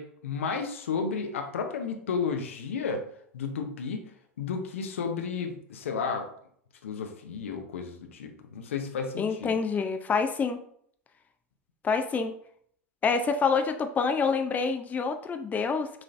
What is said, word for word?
mais sobre a própria mitologia do Tupi do que sobre, sei lá, filosofia ou coisas do tipo. Não sei se faz sentido. Entendi. Faz sim. Faz sim. É, você falou de Tupã e eu lembrei de outro deus